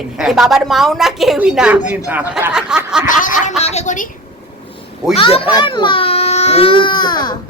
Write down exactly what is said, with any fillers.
এই বাবার মাও না কেউই না মাকে করি ওই মা